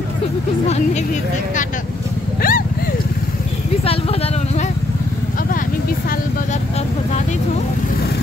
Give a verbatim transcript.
भन्ने बिर्से काट विशाल बजार हुनुमा अब हामी विशाल बजारतर्फ जाँदैछौँ।